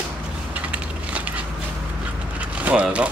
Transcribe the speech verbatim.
Voilà.